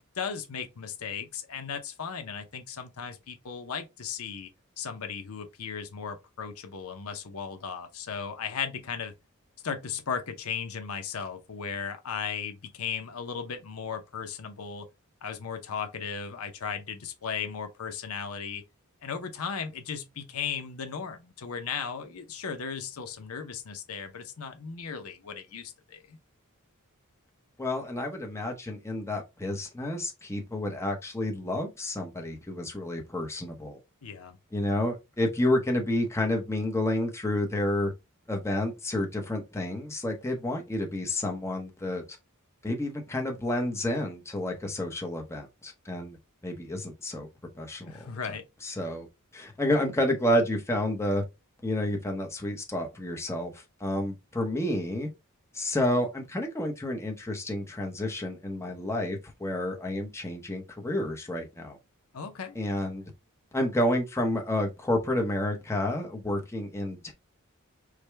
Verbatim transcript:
does make mistakes, and that's fine. And I think sometimes people like to see somebody who appears more approachable and less walled off. So I had to kind of start to spark a change in myself where I became a little bit more personable. I was more talkative. I tried to display more personality. And over time, it just became the norm to where now, it, sure, there is still some nervousness there, but it's not nearly what it used to be. Well, and I would imagine in that business, people would actually love somebody who was really personable. Yeah. You know, if you were going to be kind of mingling through their events or different things, like they'd want you to be someone that maybe even kind of blends in to like a social event and maybe isn't so professional. Right. So I, I'm kind of glad you found the, you know, you found that sweet spot for yourself. Um, for me, so I'm kind of going through an interesting transition in my life where I am changing careers right now. Okay. And I'm going from uh, corporate America, working in